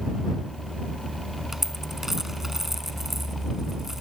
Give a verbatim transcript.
(no speech)